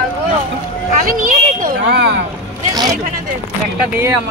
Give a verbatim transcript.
আমি নিয়ে দিই তো। হ্যাঁ, এখানে দে। একটা দে।